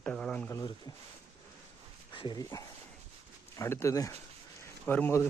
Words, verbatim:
காளான்களும் இருக்குது. சரி, அடுத்தது வரும்போது